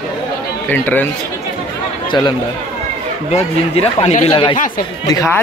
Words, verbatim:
entrance चल अंदर बस जंजीरा पानी भी लगा दिखा